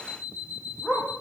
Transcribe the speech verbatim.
(no speech)